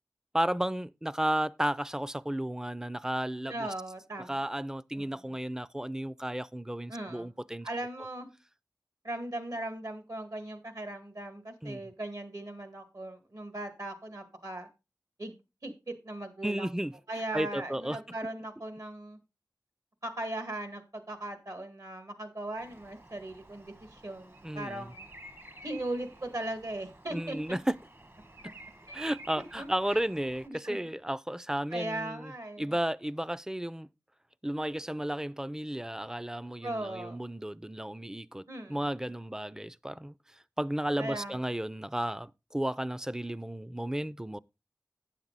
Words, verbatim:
Para bang nakatakas ako sa kulungan na Oo, nakalabas tama. naka-ano, tingin ako Mm. ngayon na kung ano yung kaya kong gawin sa Oo. buong potensyal Alam mo, ko. ramdam na ramdam ko ang ganyang pakiramdam Hmm. kasi ganyan din naman ako nung bata ako napaka hig higpit ng magulang ko. Ay Kaya nung totoo. nagkaroon ako ng kakayahan at pagkakataon na makagawa ng mga sarili kong desisyon, Mm. parang sinulit ko talaga, eh. Mm. Ah, ako rin, eh, kasi ako sa'min Kaya nga, eh. iba iba kasi yung lumaki ka sa malaking pamilya akala mo yun lang yung Oo. mundo, dun lang umiikot, Mm. mga gano'ng bagay. So, parang 'pag nakalabas Kaya ka nga. ngayon nakakuha ka ng sarili mong momentum mo